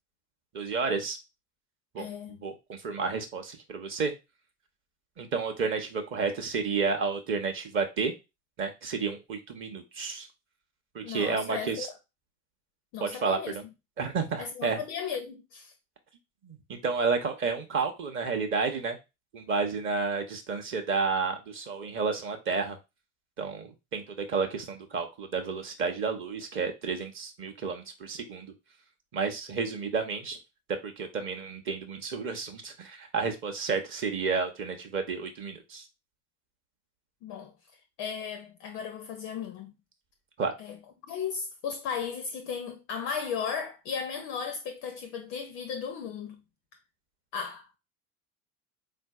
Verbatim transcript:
doze horas? Bom, É. vou confirmar a resposta aqui para você. Então, a alternativa correta seria a alternativa D, né, que seriam oito minutos. Porque é Nossa, uma ques essa não pode sabia falar, perdão. mesmo. Essa eu não É. sabia mesmo. Então, ela é cal é um cálculo, na realidade, né, com base na distância da do Sol em relação à Terra. Então, tem toda aquela questão do cálculo da velocidade da luz, que é trezentos mil quilômetros por segundo. Mas, resumidamente, até porque eu também não entendo muito sobre o assunto, a resposta certa seria a alternativa D, oito minutos. Bom, é, agora eu vou fazer a minha. Claro. É, quais os países que têm a maior e a menor expectativa de vida do mundo? A.